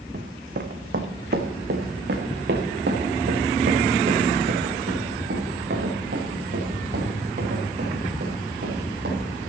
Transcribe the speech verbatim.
(no speech)